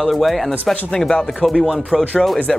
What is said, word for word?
colorway, and the special thing about the Kobe One Protro is that